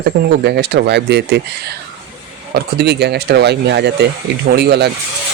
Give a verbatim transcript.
तक उनको gangster vibe देते और खुद भी गैंगस्टर वाइब में आ जाते। ये ढोड़ी वाला